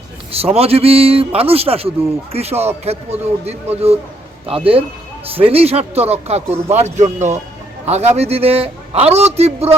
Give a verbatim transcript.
শ্রমজীবী মানুষ না, শুধু কৃষক, ক্ষেতমজুর, দিনমজুর, তাদের শ্রেণী স্বার্থ রক্ষা করবার জন্য আগামী দিনে আরও তীব্র